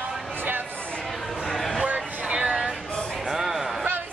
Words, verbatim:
chefs work here. Ah. Probably